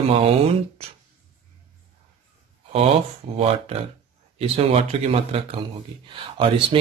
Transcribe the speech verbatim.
amount of water, इसमें water की मात्रा कम होगी और इसमें